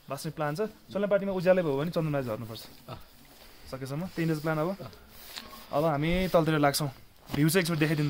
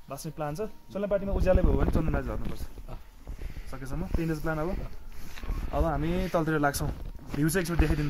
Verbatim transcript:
बास्ने plan छ सोलना पार्टीमा उज्यालो भयो भने चन्दनबाजी झर्नुपर्छ सकेसम्म तीन प्लान अब अब हामी तलतिर लाग्छौँ भ्यू चाहिँ एकचोटि देखाइदिनु